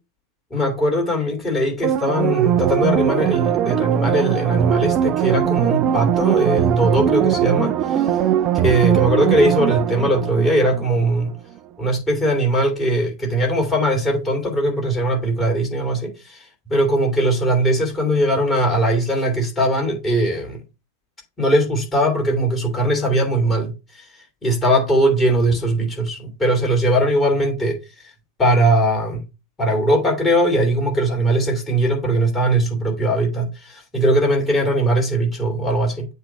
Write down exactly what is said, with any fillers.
Me acuerdo también que leí que estaban tratando de reanimar el, de reanimar el, el animal este que era como un pato, el dodo creo que se llama, que, que me acuerdo que leí sobre el tema el otro día y era como un- una especie de animal que, que tenía como fama de ser tonto, creo que porque se llama una película de Disney o algo así, pero como que los holandeses cuando llegaron a, a la isla en la que estaban eh, no les gustaba porque como que su carne sabía muy mal y estaba todo lleno de esos bichos, pero se los llevaron igualmente para, para Europa, creo, y allí como que los animales se extinguieron porque no estaban en su propio hábitat. Y creo que también querían reanimar ese bicho o algo así.